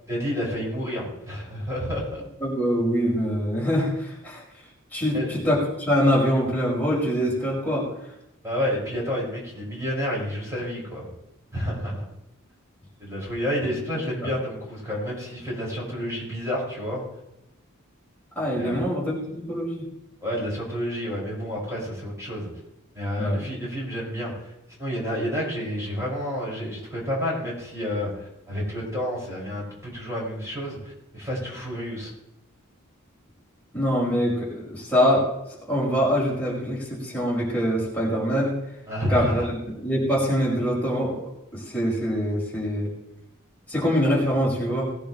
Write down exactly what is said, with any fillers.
Tu as dit, il a failli mourir. Ah bah oui, mais tu tu t'accroches à un avion en plein vol, tu espères quoi? Bah ouais, et puis attends, le mec, il est millionnaire, il joue sa vie, quoi. C'est de la folie. Ah, il est, toi, je l'aime bien, Tom Cruise, quand même, même s'il fait de la scientologie bizarre, tu vois. Ah, il est membre de psychologie. Ouais, de la scientologie, ouais, mais bon, après, ça, c'est autre chose. Mais euh, le, Ouais. fi- le film, j'aime bien. Sinon, il y en a, il y en a que j'ai j'ai vraiment, j'ai j'ai trouvé pas mal, même si, euh, avec le temps, ça devient un peu toujours la même chose. Mais Fast to Furious. Non, mais que- ça, on va ajouter avec l'exception avec euh, Spider-Man, car euh, les passionnés de l'auto, c'est c'est- c'est- c'est comme une référence, tu vois.